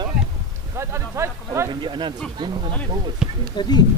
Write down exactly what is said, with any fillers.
Aber wenn die anderen zu schwimmen sind, vor.